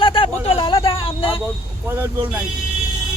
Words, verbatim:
আলাদা বোতল আলাদা আপনি কয়টা জল নাই